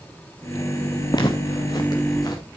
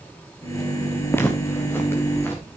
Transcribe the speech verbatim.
(no speech)